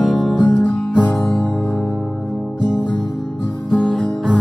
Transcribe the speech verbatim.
(no speech)